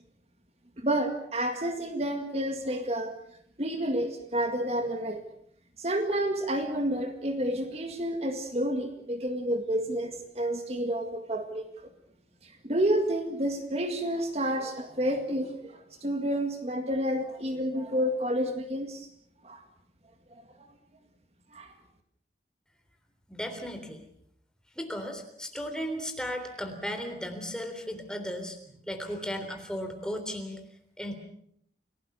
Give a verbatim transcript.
But accessing them feels like a privilege rather than a right. Sometimes I wonder if education is slowly becoming a business instead of a public good. Do you think this pressure starts affecting students' mental health even before college begins? Definitely. Because students start comparing themselves with others, like who can afford coaching, and